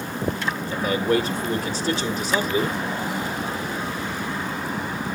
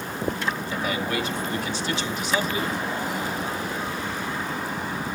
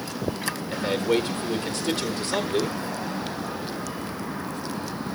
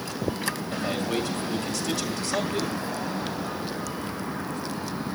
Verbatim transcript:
and then waiting for the constituent assembly